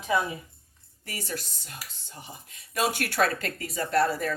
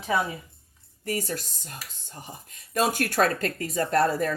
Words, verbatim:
I'm telling you, these are so soft. Don't you try to pick these up out of there.